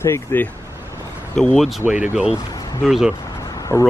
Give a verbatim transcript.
take the the woods way to go. There's a, a road